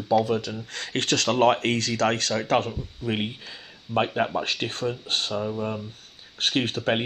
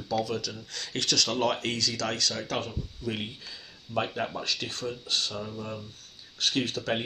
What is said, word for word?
bothered, and it's just a light, easy day, so it doesn't really make that much difference. So um, excuse the belly